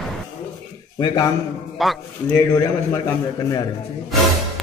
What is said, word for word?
मुझे काम लेट हो रहा है, बस हमारा काम करने आ रहे हैं।